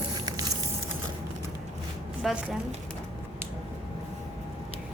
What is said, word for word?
Bakın.